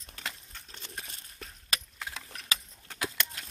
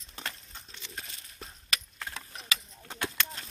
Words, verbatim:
(no speech)